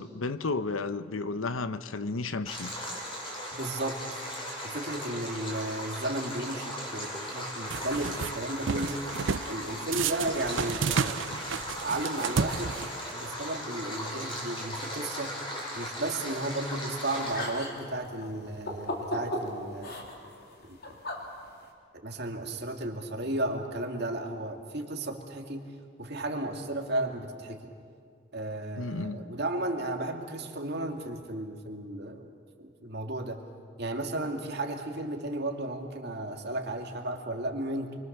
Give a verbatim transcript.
بنته بيقل- بيقول لها ما تخلينيش امشي. بالظبط. وفكرة إن الزمن بيمشي مختلف والكلام ده كله، الفيلم ده يعني علم على الواحد مصطلح ال- ال- في قصة، مش بس إن هو برضه بيستعرض عضلات بتاعة ال بتاعة ال مثلا المؤثرات البصرية أو الكلام ده، لا هو في قصة بتتحكي وفي حاجة مؤثرة فعلا بتتحكي. آه م-م. وده عموما أنا بحب كريستوفر نولان في ال- في ال- في ال- في الموضوع ده. يعني مثلا في حاجة في فيلم تاني برضه أنا ممكن أسألك عليه، مش عارف عارفه ولا لأ، ميمنتو.